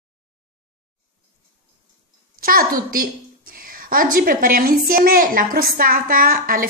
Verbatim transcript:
Ciao a tutti! Oggi prepariamo insieme la crostata alle